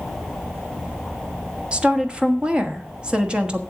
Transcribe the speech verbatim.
Started from where? Said a gentle